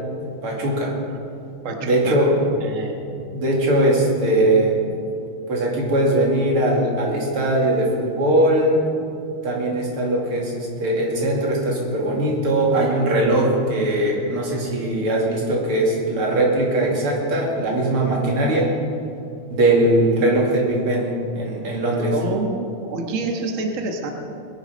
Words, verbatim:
Pachuca. De Pachuca. hecho, eh, de hecho, este, pues aquí puedes venir al, al estadio de fútbol. También está lo que es este, el centro, está súper bonito. Hay un reloj que no sé si has visto que es la réplica exacta, la misma maquinaria del reloj del Big Ben en, en Londres. No, oye, eso está interesante.